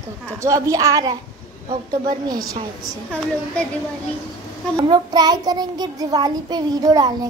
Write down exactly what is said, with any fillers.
हाँ। जो अभी आ रहा है अक्टूबर में है शायद से। हम लोग का दिवाली हम लोग ट्राई करेंगे दिवाली पे वीडियो डालने